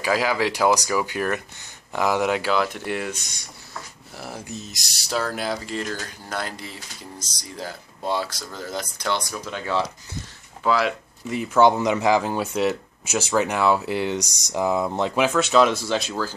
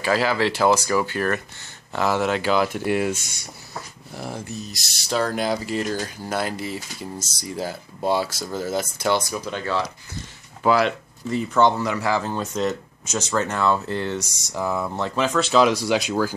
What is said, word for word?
I have a telescope here uh, that I got. It is uh, the Star Navigator ninety, if you can see that box over there. That's the telescope that I got. But the problem that I'm having with it just right now is, um, like when I first got it, this was actually working